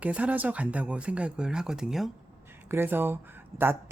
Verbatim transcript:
사라져 간다고 생각을 하거든요. 그래서 나